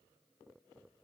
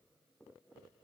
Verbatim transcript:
(no speech)